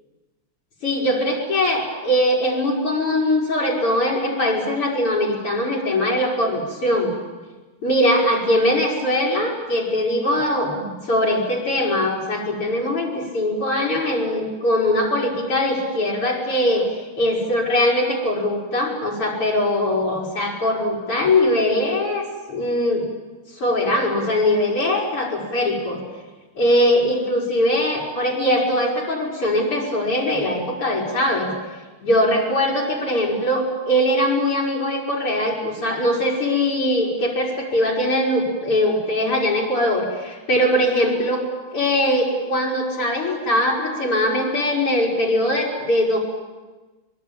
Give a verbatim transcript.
Sí, yo creo que eh, es muy común, sobre todo en, en países latinoamericanos, el tema de la corrupción. Mira, aquí en Venezuela, ¿qué te digo sobre este tema? O sea, aquí tenemos veinticinco años en- con una política de izquierda que es realmente corrupta, o sea, pero, o sea, corrupta a niveles mm, soberanos, o sea, en niveles estratosféricos. Eh, inclusive, por, y toda esta corrupción empezó desde la época de Chávez. Yo recuerdo que, por ejemplo, él era muy amigo de Correa y tú sabes, no sé si qué perspectiva tienen u- eh, ustedes allá en Ecuador, pero por ejemplo, eh, cuando Chávez estaba aproximadamente en el periodo de, de